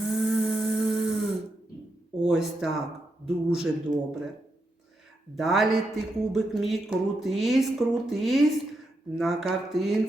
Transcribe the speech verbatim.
Ось так. Дуже добре. Далі ти, кубик мій, крутись, крутись на картинці.